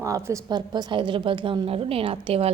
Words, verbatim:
Office purpose హైదరాబాద్లో ఉన్నారు. నేను అత్తయ్య వాళ్ళ